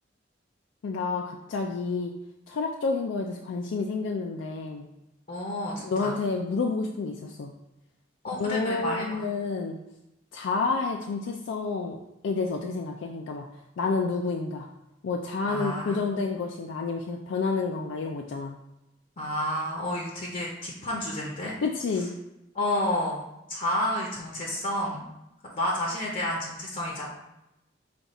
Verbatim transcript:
나 갑자기 철학적인 거에 대해서 관심이 생겼는데, 어, 좋다. 너한테 물어보고 싶은 게 있었어. 어, 그래, 그래, 말해봐. 너는 자아의 정체성에 대해서 어떻게 생각해? 그러니까 막 나는 누구인가? 뭐 자아는 아, 고정된 것인가? 아니면 계속 변하는 건가? 이런 거 있잖아. 아, 어, 이거 되게 딥한 주제인데? 그치? 어, 자아의 정체성. 나 자신에 대한 정체성이잖아.